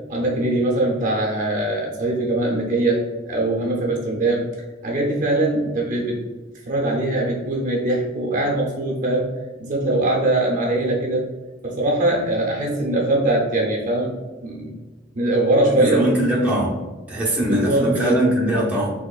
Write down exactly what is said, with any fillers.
عندك هنيدي مثلًا بتاع صعيدي في الجامعة الأمريكية أو همام في أمستردام، الحاجات دي فعلًا أنت ب بتتفرّج عليها بتموت من الضحك وقاعد مبسوط فاهم، بالذات لو قاعدة مع العيلة كده، فبصراحة آآ أحس إن الأفلام بتاعة يعني فاهم، م من ورا شوية زمان كان ليها طعم، تحس إن الأفلام بالضبط، فعلًا بالضبط. كان ليها طعم.